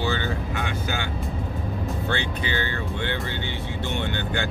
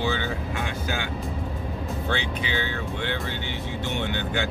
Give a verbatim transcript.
Hot shot, freight carrier, whatever it is you're doing that's got